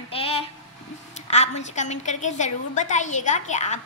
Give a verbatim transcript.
आप मुझे कमेंट करके ज़रूर बताइएगा कि आप